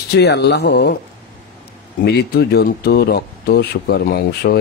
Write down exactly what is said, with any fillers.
নিশ্চয়ই আল্লাহ মৃত্যু জন্তু, রক্ত, শুকর মাংস